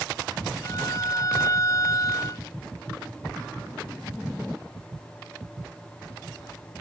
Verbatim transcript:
(no speech)